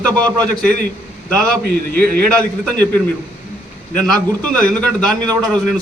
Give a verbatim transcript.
కొత్త power projects ఏది దాదాపు ఏడాది క్రితం చెప్పారు మీరు. నేను నాకు గుర్తుంది అది, ఎందుకంటే దాని మీద కూడా రోజు నేను